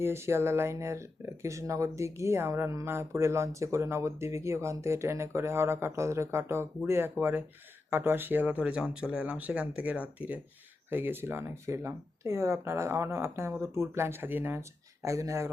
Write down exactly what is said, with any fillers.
দিয়ে শিয়ালদা লাইনের কৃষ্ণনগর দিয়ে গিয়ে আমরা মায়াপুরে লঞ্চে করে নবদ্বীপে গিয়ে ওখান থেকে ট্রেনে করে হাওড়া কাটোয়া ধরে কাটোয়া ঘুরে একবারে কাটোয়া শিয়ালদা ধরে যখন চলে এলাম, সেখান থেকে রাত্রিরে হয়ে গিয়েছিলো, অনেক ফিরলাম। তো এইভাবে আপনারা আপনাদের মতো ট্যুর প্ল্যান সাজিয়ে নেবেন, একজনের এক